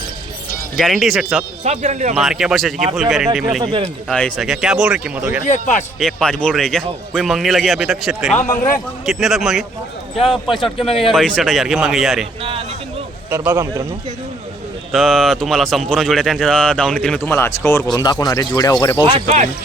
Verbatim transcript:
Guarantee set सब सब guarantee मार के बस की फुल guarantee मिलेगी। ऐसा क्या क्या बोल रहे कीमत वगैरह? एक पाँच एक पाँच बोल रहे क्या? कोई मांगने लगी अभी तक शेतकरी? हाँ, मांग रहे। कितने तक मांगे? क्या पैंसठ के मांगे? पैंसठ हजार के मांगे यार. तर बघा मित्रांनो, तर तुम्हाला संपूर्ण जोड्या त्यांच्या दावणीतील मी तुम्हाला आज कव्हर करून दाखवणार आहे. जोड्या वगैरे पाहू शकता तुम्ही.